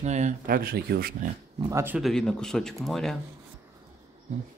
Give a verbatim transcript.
также южная. Отсюда видно кусочек моря.